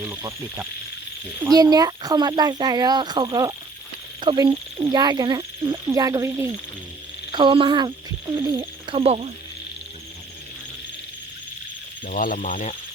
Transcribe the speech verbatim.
มากดดีกับเย็นเนี้ยเขามาตักใส่แล้วเขาก็เขาเป็นญาติกันนะญาติกับพี่ดีเขาก็มาหาพี่ดีเขาบอกแต่ว่าเรามาเนี่ย